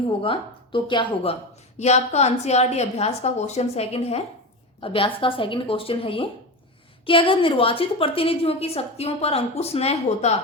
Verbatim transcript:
होगा तो क्या होगा। ये आपका एनसीईआरटी अभ्यास का क्वेश्चन सेकंड है, अभ्यास का सेकंड क्वेश्चन है ये कि अगर निर्वाचित प्रतिनिधियों की शक्तियों पर अंकुश न होता